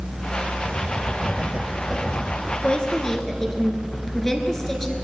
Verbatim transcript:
Pois bonita, tem que ver esse